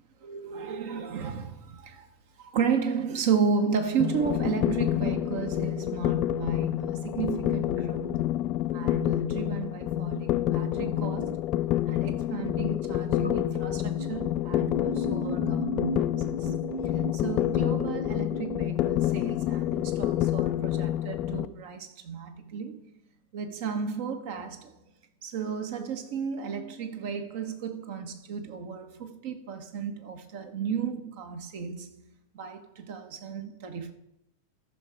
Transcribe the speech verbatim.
Great. So the future of electric vehicles is marked by a significant growth and uh, driven by falling battery cost and expanding charging infrastructure and also our government policies. So global electric vehicle sales and stocks are projected to rise dramatically with some forecast so suggesting electric vehicles could constitute over fifty percent of the new car sales by two thousand thirty-four.